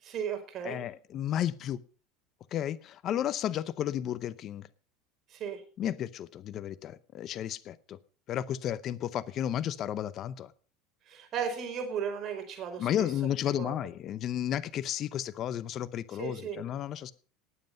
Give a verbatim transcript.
Sì, okay. Eh, mai più, okay? Allora ho assaggiato quello di Burger King. Sì. Mi è piaciuto, a dir la verità, ehm, c'è rispetto. Però questo era tempo fa, perché io non mangio sta roba da tanto, eh. Eh sì, io pure non è che ci vado Ma io spesso, non ci vado ecco. mai, ehm, g neanche K F C, queste cose, ma sono Sì, pericolose. Cioè sì. no, no, lascia s